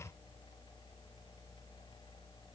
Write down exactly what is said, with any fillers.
(no speech)